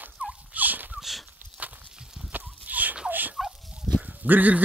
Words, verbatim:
Gır gır gır.